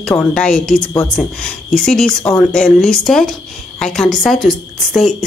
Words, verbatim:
on that edit button. You see this on uh, listed. I can decide to stay